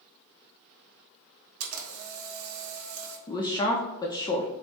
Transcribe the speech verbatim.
was sharp but short.